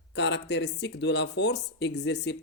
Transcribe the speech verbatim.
caractéristique de la force exercée